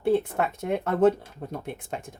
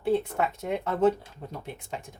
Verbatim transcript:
be expected. I would would not be expected.